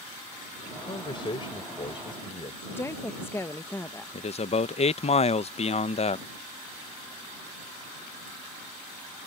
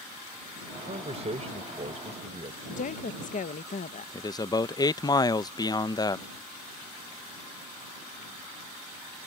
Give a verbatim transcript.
Conversation, of course, must be up. Don't let us go any further. It is about eight miles beyond that.